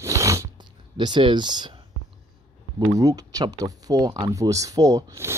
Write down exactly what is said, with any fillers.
This is Baruch chapter four and verse four.